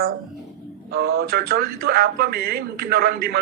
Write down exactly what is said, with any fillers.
uh, cocol itu apa Mi? Mungkin orang di